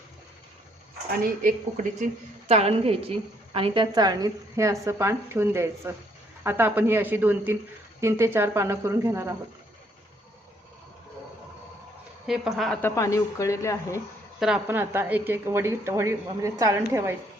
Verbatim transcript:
आणि एक उकडीची चाळण घ्यायची आणि त्या चाळणीत हे असं पान ठेवून द्यायचं. आता आपण ही अशी दोन तीन तीन ते चार पानं करून घेणार आहोत. हे पहा, आता पाणी उकळलेले आहे. तर आपण आता एक एक वडी वडी म्हणजे चाळण ठेवायची.